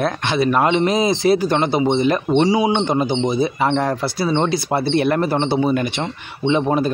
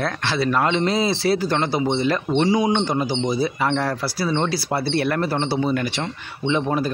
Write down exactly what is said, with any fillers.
அது நாலுமே சேர்த்து தொண்ணூத்தொம்பது இல்லை, ஒன்று ஒன்றும் தொண்ணூத்தொம்பது. நாங்கள் ஃபஸ்ட்டு இந்த நோட்டீஸ் பார்த்துட்டு எல்லாமே தொண்ணூத்தொம்பது நினச்சோம். உள்ளே போனதுக்கு